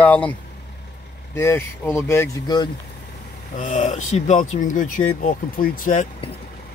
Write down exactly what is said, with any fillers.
Column, dash, all the bags are good. Uh, seat belts are in good shape, all complete set.